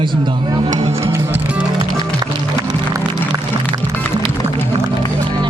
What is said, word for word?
하겠습니다.